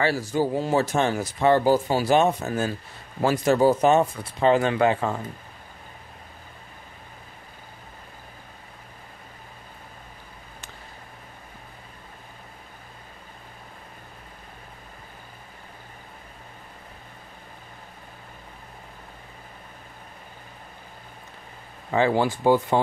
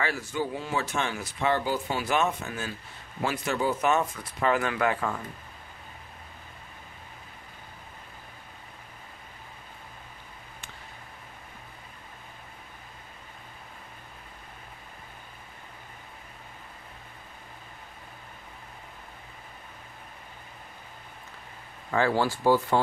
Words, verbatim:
Alright, let's do it one more time. Let's power both phones off, and then once they're both off, let's power them back on. Alright, once both phones